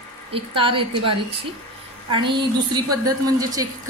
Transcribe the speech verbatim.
एक तार येते बारीकशी. आणि दुसरी पद्धत म्हणजे चेक